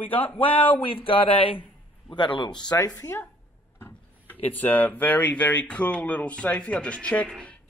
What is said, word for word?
We got, well, we've got a, we've got a little safe here. It's a very, very cool little safe here. I'll just check.